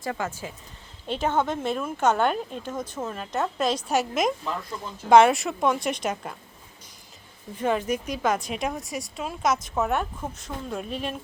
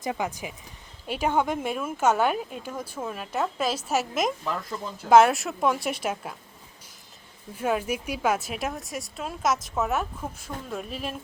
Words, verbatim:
চাপ আছে। এটা হবে মেরুন কালার, এটা হচ্ছে ওড়নাটা, প্রাইস থাকবে বারোশো পঞ্চাশ টাকা। ভিউয়ার্স দেখতেই পাচ্ছেন এটা হচ্ছে স্টোন কাজ করা, খুব সুন্দর লিলেন